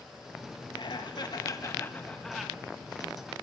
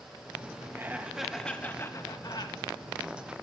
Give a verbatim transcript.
(no speech)